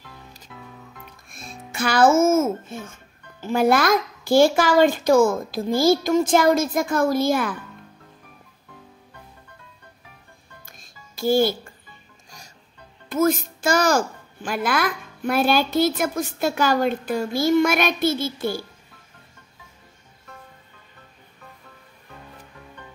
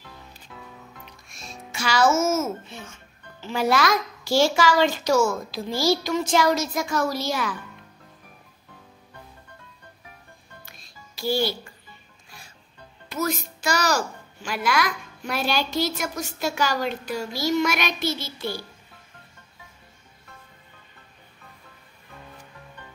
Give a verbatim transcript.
खाऊ. मला केक आवडतो. तुम्ही तुमच्या आवडीचा खाऊ लिहा. केक. पुस्तक. मला मराठीचं पुस्तक आवडतं. मी मराठी लिहिते.